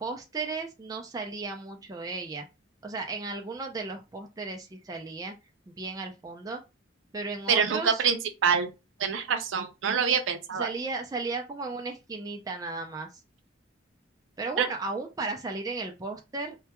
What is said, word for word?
pósteres no salía mucho ella. O sea, en algunos de los pósteres sí salía bien al fondo, pero en pero otros... nunca principal. Tienes razón, no lo había pensado. Salía, salía como en una esquinita nada más. Pero bueno, pero... aún para salir en el póster,